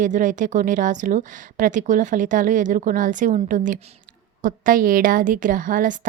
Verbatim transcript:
ఎదురైతే కొన్ని రాశులు ప్రతికూల ఫలితాలు ఎదుర్కొనాల్సి ఉంటుంది. కొత్త ఏడాది గ్రహాల